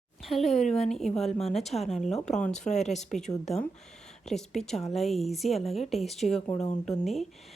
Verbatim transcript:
Hello everyone, ఇవాళ మన ఛానల్లో ప్రాన్స్ ఫ్రై రెసిపీ చూద్దాం. రెసిపీ చాలా ఈజీ, అలాగే టేస్టీగా కూడా ఉంటుంది.